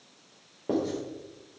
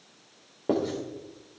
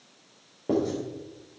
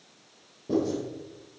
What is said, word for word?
(no speech)